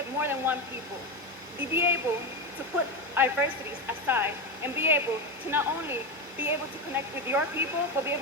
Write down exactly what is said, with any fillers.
more than one people, to be able to put our adversities aside and be able to not only be able to connect with your people, but be able